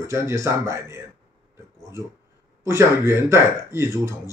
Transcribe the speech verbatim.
有将近三百年的国祚，不像元代的异族统治